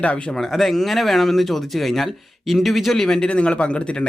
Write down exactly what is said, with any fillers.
ആവശ്യമാണ്. അതെങ്ങനെ വേണമെന്ന് ചോദിച്ചു കഴിഞ്ഞാൽ ഇൻഡിവിജ്വൽ ഇവൻറ്റിന് നിങ്ങൾ പങ്കെടുത്തിട്ടുണ്ടെങ്കിൽ